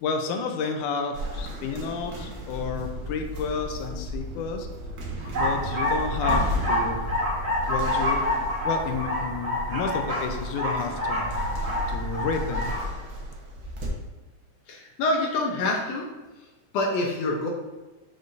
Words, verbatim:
Well, some of them have spin-offs or prequels and sequels, but you don't have to. Well, you well in, in most of the cases you don't have to to read them. No, you don't have to. But if you're go-